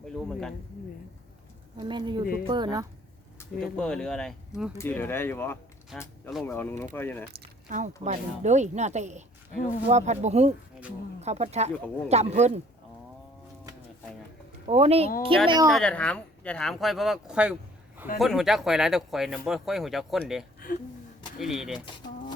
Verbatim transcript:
ไม่รู้เหมือนกันแม่ยูทูบเบอร์เนาะยูทูบเบอร์หรืออะไรจีเดี๋ยวได้อยู่บ่ฮะจะลงไปเอาหนุ่มน้องไฟยังไงเอ้าบัดเด้ยหน้าเตะว่าผัดบะฮู้ข้าวผัดชะจำเพิ่นอ๋อใครนะโอ้นี่คิดไม่ออกจะถามจะถามค่อยเพราะว่าค่อยคนหัวจักข่อยหลายแต่ข่อยน่ะบ่ค่อยหัวจักคนเด้อีหลีเด้